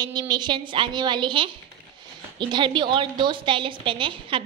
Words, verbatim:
Animations आने वाले हैं। इधर भी और दो स्टाइलस पेन है।